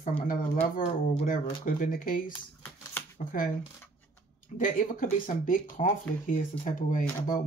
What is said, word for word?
from another lover or whatever. Could have been the case. Okay. There even could be some big conflict here, some type of way, about